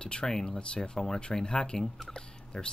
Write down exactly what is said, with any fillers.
to train. Let's say if I want to train hacking, there's